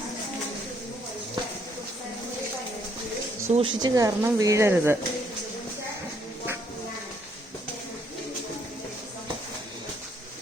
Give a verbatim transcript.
സൂക്ഷിച്ച് കയറണം, വീഴരുത്.